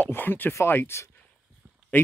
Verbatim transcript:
want to fight.